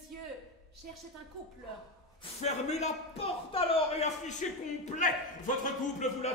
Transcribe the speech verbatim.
Monsieur cherchait un couple. Fermez la porte alors et affichez complet votre couple, vous l'avez